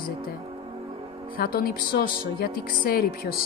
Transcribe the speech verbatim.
Θα τον υψώσω γιατί ξέρει ποιος